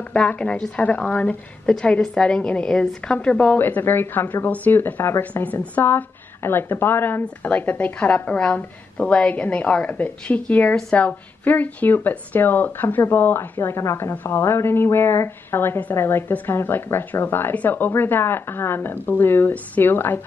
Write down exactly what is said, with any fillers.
look back and I just have it on the tightest setting and it is comfortable. It's a very comfortable suit. The fabric's nice and soft. I like the bottoms. I like that they cut up around the leg and they are a bit cheekier. So very cute, but still comfortable. I feel like I'm not gonna fall out anywhere. Like I said, I like this kind of like retro vibe. So over that um, blue suit, I